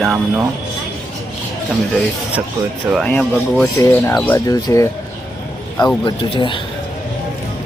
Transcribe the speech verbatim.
ગામનો તમે જોઈ શકો છો. અહીંયા ભગવો છે અને આ બાજુ છે, આવું બધું છે.